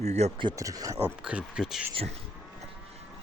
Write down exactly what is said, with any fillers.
Yap getirip, ap kırıp getir için.